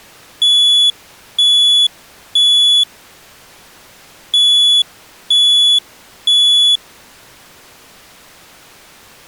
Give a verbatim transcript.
(no speech)